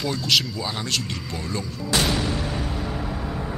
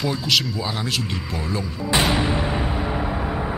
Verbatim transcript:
Apa iku sing mbok arani sundel bolong?